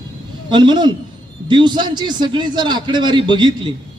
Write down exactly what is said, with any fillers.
आणि म्हणून दिवसांची सगळी जर आकडेवारी बघितली